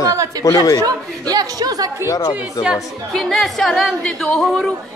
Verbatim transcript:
Якщо, якщо закінчується кінець оренди договору,